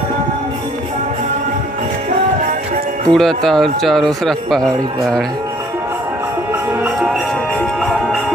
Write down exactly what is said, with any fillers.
पूरा तार चारों तरफ पहाड़ ही पहाड़ है।